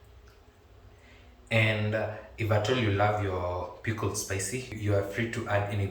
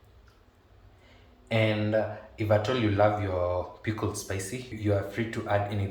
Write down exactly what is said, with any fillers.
And uh, if at all you love your pickles spicy, you are free to add any